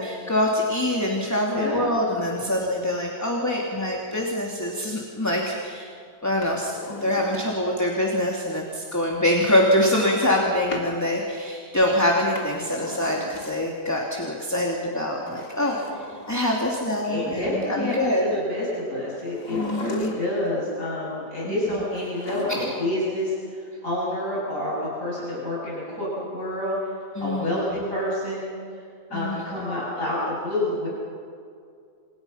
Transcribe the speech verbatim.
go out to eat and travel the world, and then suddenly they're like, "Oh, wait, my business is like" I don't know, s they're having trouble with their business and it's going bankrupt or something's happening, and then they don't have anything set aside because they got too excited about, like, "Oh, I have this now And and getting I'm getting to the good." best of us, it it really Mhm. does, um, and it's on any level, a business owner or a person that work in the corporate world, a Mhm. wealthy person, uh, could Mhm. come out out the blue with